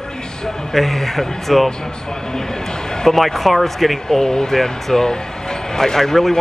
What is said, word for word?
And um, but my car's getting old, and uh, I, I really want